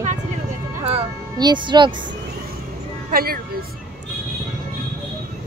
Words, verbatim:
हाँ ये स्ट्रक्स hundred rupees.